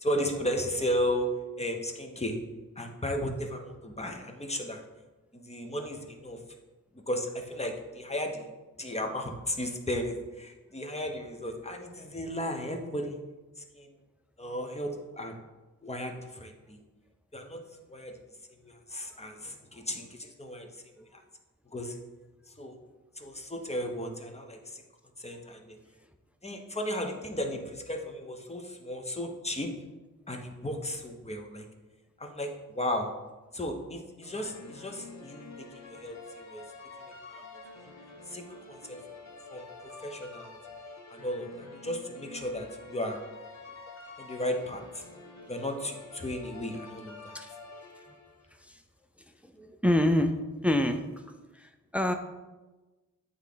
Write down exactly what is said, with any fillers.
to all these people that used to sell um, skincare and buy whatever I want to buy and make sure that the money is enough because I feel like the higher the, the amount you spend, the higher the results. And it is a lie. Everybody skin or health are wired differently. You are not wired the same way as as Nkechi. Nkechi is not wired the same way as because so so so terrible until I now like sick content and then the funny how the thing that they prescribed for me was so small, so cheap, and it works so well. Like I'm like, wow. So it, it's just it's just you taking your health serious, taking it paramount, seek consent from, from professionals and all of that, just to make sure that you are on the right path. You are not swaying away and all of that. Mm, mm. Uh,